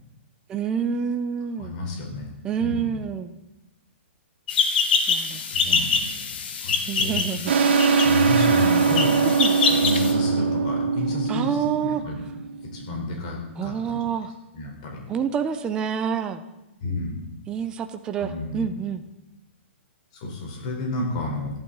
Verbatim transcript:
うーん。う思いますよね。ーうん。ん。なるほど。どうなんだろう。あと、文字を印刷するとか、印刷技術がやっあぱり一番でかあ、かったと思うんですああ、よね、やっぱり。ほんとですね。うん。印刷する。うんうあのん。そうそう、それでなんかあの